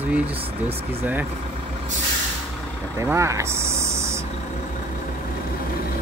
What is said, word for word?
vídeos, se Deus quiser. Até mais!